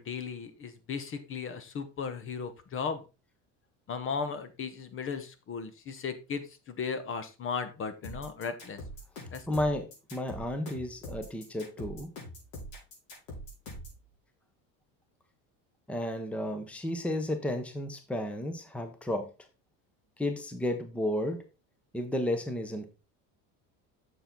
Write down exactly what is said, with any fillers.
daily is basically a superhero job. My mom uh, teaches middle school. She said kids today are smart but you know restless. Restless. My my aunt is a teacher too, and um, she says attention spans have dropped. Kids get bored if the lesson isn't